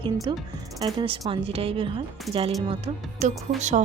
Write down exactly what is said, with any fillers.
কিন্তু একদম স্পঞ্জি টাইপের হয়, জালির মতো। তো খুব